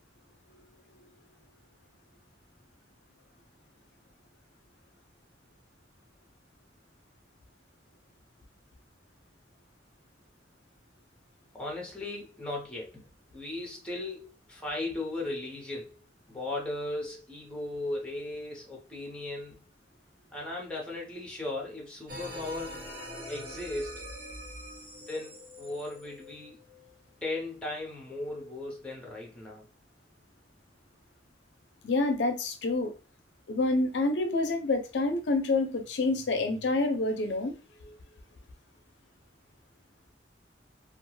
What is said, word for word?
Honestly, not yet. We still fight over religion, borders, ego, race, opinion, and I'm definitely sure if superpowers exist, then war would be ten times more worse than right now. Yeah, that's true. One angry person with time control could change the entire world, you know.